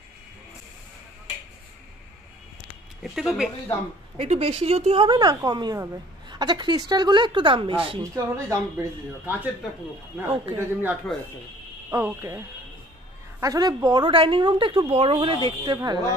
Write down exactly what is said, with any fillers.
এর থেকে একটু বেশি যদি হবে না কমই হবে। আচ্ছা ক্রিস্টাল গুলো একটু দাম বেশি, ক্রিস্টাল হলেই দাম বেড়ে যাবে, কাঁচেরটা পুরো না এটা যেমনি আঠারো হাজার টাকা। ওকে, আসলে বড় ডাইনিং রুমটা একটু বড় হলে দেখতে ভালো লাগে।